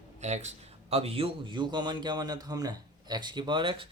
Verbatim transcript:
X. अब you you का मान क्या माना था हमने, एक्स की पावर एक्स,